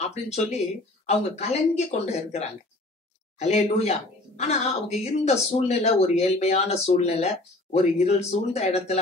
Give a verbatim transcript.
அப்படின்னு சொல்லி அவங்க கலங்கி கொண்டு இருக்கிறாங்க. ஹல்லேலூயா. ஆனா அவங்க இருந்த சூழ்நிலை ஒரு ஏழ்மையான சூழ்நிலை, ஒரு இருள் சூழ்ந்த இடத்துல